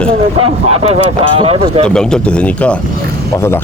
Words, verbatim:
또 명절 때 되니까 와서 낚시